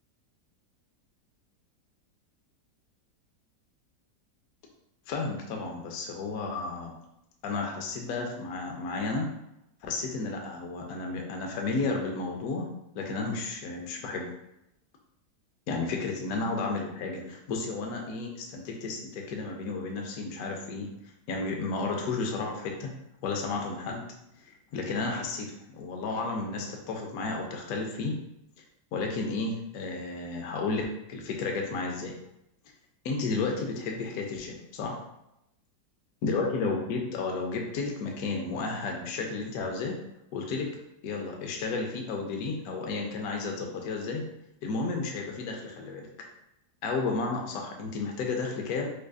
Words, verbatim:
فاهمك طبعًا، بس هو أنا حسّيت بقى ف مع معايا أنا، حسّيت إن لأ، هو أنا م أنا familiar بالموضوع، لكن أنا مش مش باحبه. يعني فكرة إن أنا أقعد أعمل الحاجة بُصّي، هو أنا إيه، استنتجت استنتاج كده ما بيني وما بين نَفْسي مش عارف إيه، يعني ما قريتهوش بصراحة في حتّة ولا سمعته من حد، لكن أنا حسّيته، والله أعلم الناس تتّفق معايا أو تختلف فيه، ولكن إيه، آآ هاقول لِك الفكرة جات معايا إزاي. أنتِ دلوقتي بتحبّي حكاية الgym صح؟ دلوقتي لو جيت آه، لو جِبت لِك مكان مؤهَّل بالشكل اللي أنتِ عاوزاه وقُلت لِك يالّا اشتغلي فيه أو ديريه أو أيًا كان عايزة تضبّطيها إزاي، المهم مش هيبقى في دَخْل خلّي بالِك، أو بمعنى أصح أنتِ محتاجة دَخْل كام